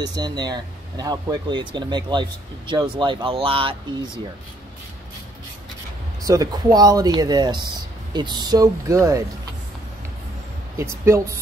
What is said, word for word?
this in there and how quickly it's going to make life, Joe's life a lot easier. So the quality of this, it's so good. It's built